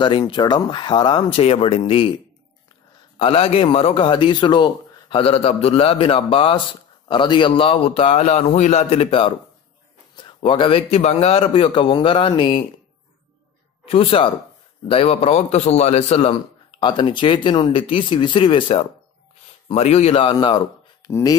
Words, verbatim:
ధరించడం హరాం చేయబడింది. అలాగే మరొక హదీసులో హజరత్ అబ్దుల్లా బిన్ అబ్బాస్ రదియల్లాహు తఆలా అన్హు ఇలా తెలిపారు, ఒక వ్యక్తి బంగారపు యొక్క ఉంగరాన్ని చూశారు. దైవ ప్రవక్త సల్లల్లాహు అలైహి వసల్లం అతని చేతి నుండి తీసి విసిరివేశారు మరియు ఇలా అన్నారు, నీ